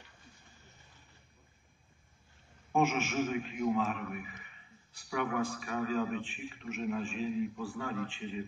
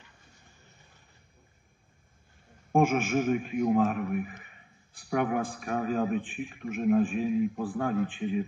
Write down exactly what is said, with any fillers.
Boże żywych i umarłych, spraw łaskawie, aby ci, którzy na ziemi poznali Ciebie